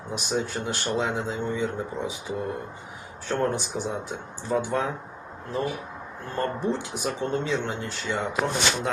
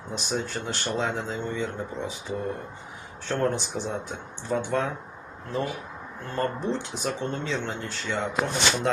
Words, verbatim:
Насичене, шалене, неймовірне просто. Що можна сказати? два-два. Ну, мабуть, закономірна нічия. Трохи скандальна.